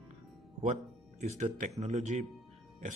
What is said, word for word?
What is the technology